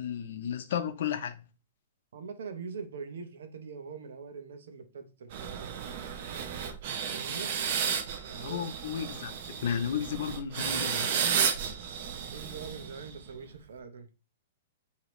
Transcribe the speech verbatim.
الاسطبل كل حاجه. عامة أبو يوسف بايونير في الحتة دي، أو هو من أوائل الناس اللي ابتدت الحوار ده. هو ويجز على فكره، يعني ويجز برضه من زمان. ويجز هو من زمان، بس أبو يوسف أقدم.